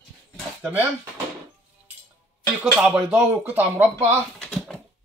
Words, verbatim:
تمام. في قطعه بيضاوي وقطعه مربعه